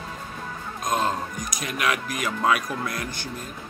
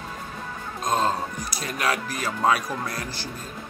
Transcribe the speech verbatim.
Uh, you cannot be a micromanagement